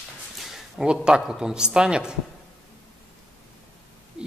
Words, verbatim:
Вот так вот он встанет.